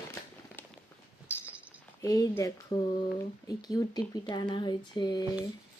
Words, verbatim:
এই দেখো এই কিউট টিপিটা আনা হয়েছে।